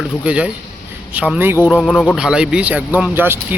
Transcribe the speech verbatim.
ঢুকে যায়। সামনেই গৌরাঙ্গনগর ঢালাই ব্রিজ, একদম জাস্ট